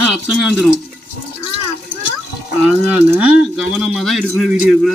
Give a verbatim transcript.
அர்த்தமே வந்துடும். அதனால கவனமாக தான் எடுக்கணும் வீடியோ.